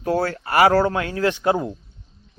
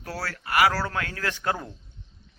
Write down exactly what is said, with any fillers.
તો આ રોડમાં ઇન્વેસ્ટ કરવું